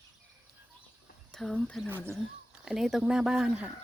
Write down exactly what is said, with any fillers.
ท้องถนนอันนี้ตรงหน้าบ้านค่ะ